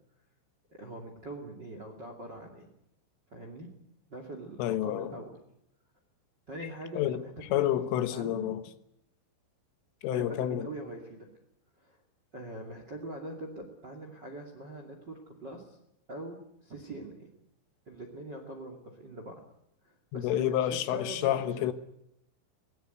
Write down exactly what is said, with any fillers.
هو متكون من ايه او ده عبارة عن ايه. فاهمني؟ ده في المقام أيوة. الأول. تاني حاجة انت حلو محتاج حلو تكون الكورس ده عارف. برضه. أيوة، هو جميل كمل. أوي وهيفيدك. آه محتاج بعدها تبدأ تتعلم حاجة اسمها نتورك بلس أو سي سي ان اي. الاتنين يعتبروا مكافئين لبعض، ده بس إيه اللي بقى؟ اشرح بيشدها اشرح لي كده.